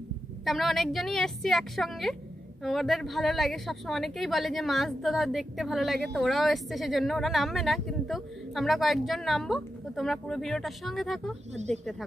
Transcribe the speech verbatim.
আমরা অনেকজনই এসেছি একসঙ্গে, ওদের ভালো লাগে সবসময়, অনেকেই বলে যে মাছ ধরা দেখতে ভালো লাগে, তো ওরাও এসছে, সেজন্য ওরা নামবে না, কিন্তু আমরা কয়েকজন নামবো। তো তোমরা পুরো ভিডিওটার সঙ্গে থাকো আর দেখতে থাকো।